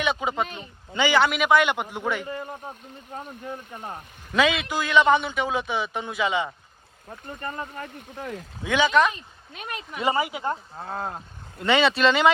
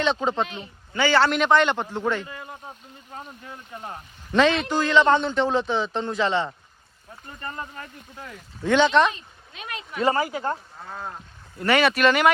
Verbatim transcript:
कुठं पतलू नाही आम्ही नाही पाहिलं पतलू कुठे नाही तू हिला बांधून ठेवलं होतं तनुजाला पतलू त्यांनाच माहिती कुठे हिला का हिला माहिती आहे का नाही ना तिला नाही माहिती